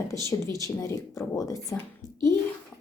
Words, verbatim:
що двічі на рік проводиться. І